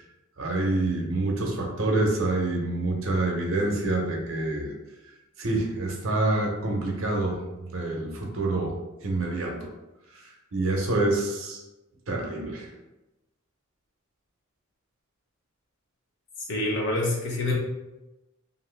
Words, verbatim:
Hay muchos factores, hay mucha evidencia de que sí, está complicado el futuro inmediato y eso es terrible. Sí, la verdad es que sí, de